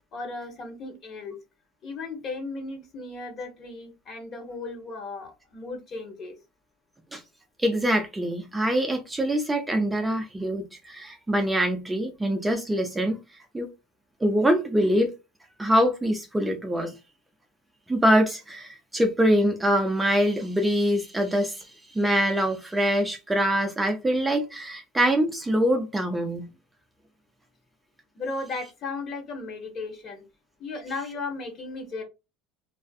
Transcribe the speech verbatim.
or uh, something else. Even ten minutes near the tree and the whole uh, mood changes. Exactly. I actually sat under a huge banyan tree and just listened. You won't believe how peaceful it was. Birds chirping, a mild breeze, uh, the smell of fresh grass. I feel like time slowed down. Bro, that sound like a meditation. You now you are making me jealous.